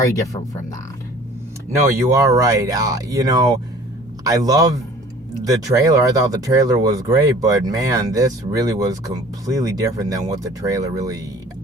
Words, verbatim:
very different from that. No, you are right. Uh, you know, I love the trailer. I thought the trailer was great, but man, this really was completely different than what the trailer really